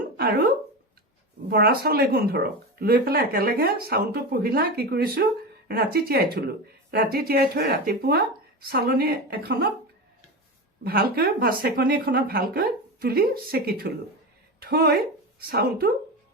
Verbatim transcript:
আৰু বৰা চাউল এগুণ ধৰক লৈ পেলাই একেলগে চাউলটো পহিলা কি কৰিছো ৰাতি তিয়াই থলো ৰাতি তিয়াই থৈ ৰাতিপুৱা চালনী এখনত ভালকৈ বা চেকনি এখনত ভালকৈ তুলি চেকি থলো থৈ চাউলটো